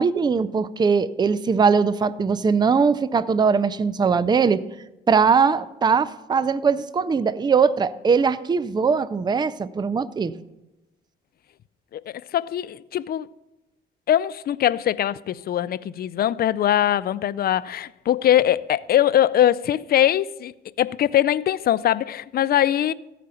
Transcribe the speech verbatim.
rapidinho, porque ele se valeu do fato de você não ficar toda hora mexendo no celular dele para estar tá fazendo coisa escondida. E outra, ele arquivou a conversa por um motivo. Só que, tipo, eu não, não quero ser aquelas pessoas, né, que diz, vamos perdoar, vamos perdoar, porque eu, eu, eu, se fez, é porque fez na intenção, sabe? Mas aí